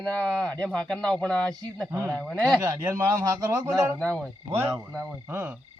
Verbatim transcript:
હાકર ના પણ આ શીત ને ખવડાવે ને હાકર હોય ના હોય ના હોય ના હોય હા